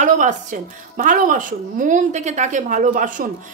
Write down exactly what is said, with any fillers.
ভালোবাসছেন, ভালোবাসুন, মন থেকে তাকে ভালোবাসুন।